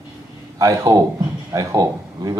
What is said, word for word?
I hope, I hope we will